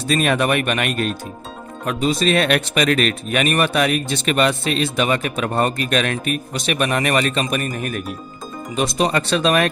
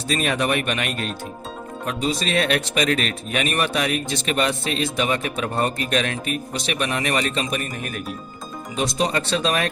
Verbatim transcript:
दिन यह दवाई बनाई गई थी। और दूसरी है एक्सपायरी डेट, यानी वह तारीख जिसके बाद से इस दवा के प्रभाव की गारंटी उसे बनाने वाली कंपनी नहीं लेगी। दोस्तों, अक्सर दवाएं